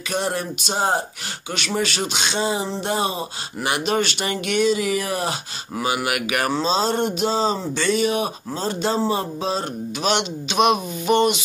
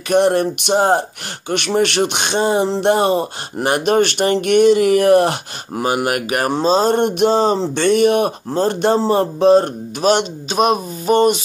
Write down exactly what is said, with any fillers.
karimtar, kushmeshut khanda, nadashtan giriya, managa mardam, beya mardama bar, dva dva vos